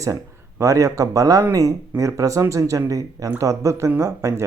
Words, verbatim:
వారి యొక్క బలాన్ని మీరు ప్రశంసించండి, ఎంతో అద్భుతంగా పనిచేస్తారు.